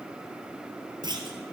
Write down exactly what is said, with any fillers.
(no speech)